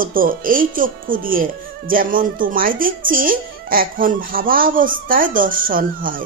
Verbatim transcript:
তো এই চক্ষু দিয়ে যেমন তোমায় দেখছি এখন ভাবাবস্থায় দর্শন হয়।